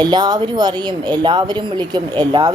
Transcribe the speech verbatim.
എല്ലാവരും അറിയും, എല്ലാവരും വിളിക്കും, എല്ലാവരും